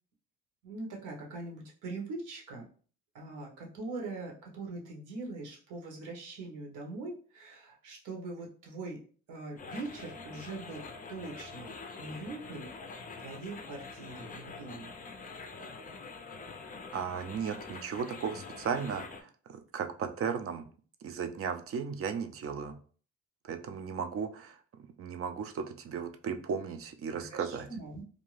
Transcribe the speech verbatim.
Ну, такая какая-нибудь привычка, а, которая которую ты делаешь по возвращению домой, чтобы вот твой, а, вечер уже был точно уютный в твоей квартире, в доме. А, нет, ничего такого специально, э, как паттерном изо дня в день я не делаю. Поэтому не могу не могу что-то тебе вот припомнить и рассказать. Хорошо.